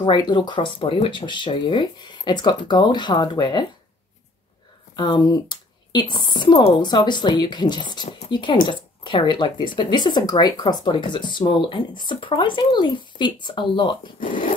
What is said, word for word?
great little crossbody, which I'll show you. It's got the gold hardware. Um, it's small, so obviously you can just you can just carry it like this. But this is a great crossbody because it's small and it surprisingly fits a lot.